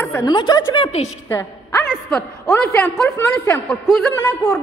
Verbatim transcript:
Nima uchun ochmayapti eshikni? Ana isbot. Unisi ham qulf, bunisi ham qulf. Ko'zim bilan ko'rdim.